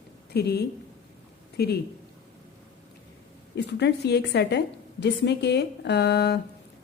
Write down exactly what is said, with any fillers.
Three three. Students ये एक set है जिसमें के